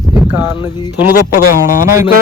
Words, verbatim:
ਇਹ ਕਾਰਨ ਜੀ ਤੁਹਾਨੂੰ ਤਾਂ ਪਤਾ ਹੋਣਾ ਹਨਾ।